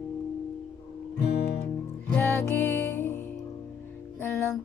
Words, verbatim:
Lagi na lang